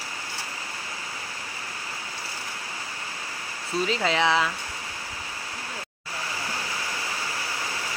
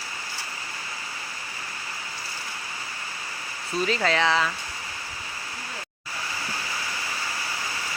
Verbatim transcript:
सुरी खाया